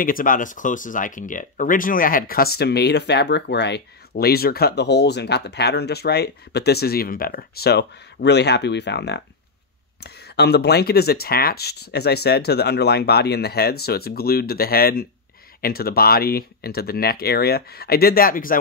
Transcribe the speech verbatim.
think it's about as close as I can get. Originally, I had custom made a fabric where I laser cut the holes and got the pattern just right, but this is even better. So really happy we found that. Um, the blanket is attached, as I said, to the underlying body and the head, so it's glued to the head and to the body and to the neck area. I did that because I